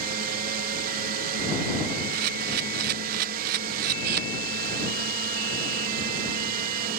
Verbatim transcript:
(no speech)